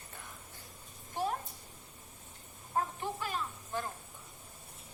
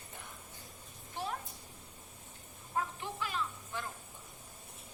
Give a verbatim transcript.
phone